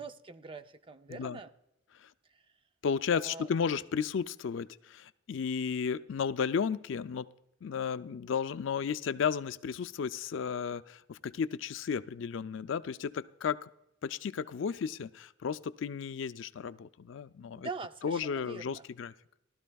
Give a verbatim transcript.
Жестким графиком, Да. верно? Получается, что А, ты можешь присутствовать и на удаленке, но на долж но есть обязанность присутствовать с э, в какие-то часы определенные, да? То есть это как почти как в офисе, просто ты не ездишь на работу, да? Но это да, совершенно тоже верно. жесткий график.